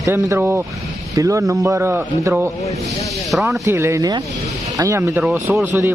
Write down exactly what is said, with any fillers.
તે મિત્રો pillar number મિત્રો ત્રણ થી લઈને અહીંયા મિત્રો સોળ સુધી